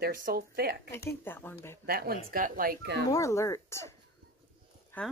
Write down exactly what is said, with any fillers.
They're so thick. I think that one, babe. That one's got like... Um, more alert.